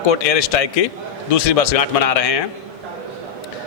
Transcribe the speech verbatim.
Coat air strike की दूसरी वर्षगांठ मना रहे हैं।